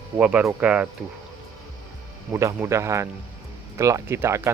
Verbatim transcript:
wabarakatuh. Mudah-mudahan kelak kita akan